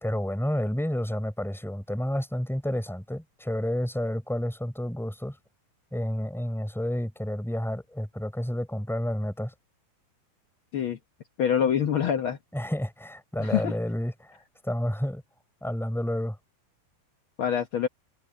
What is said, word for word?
Pero bueno, Elvis, o sea, me pareció un tema bastante interesante. Chévere de saber cuáles son tus gustos en, en eso de querer viajar. Espero que se te cumplan las metas. Sí, espero lo mismo, la verdad. Dale, dale, Elvis. Estamos hablando luego. Vale, hasta luego.